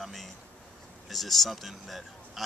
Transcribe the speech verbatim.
I mean, it's just something that I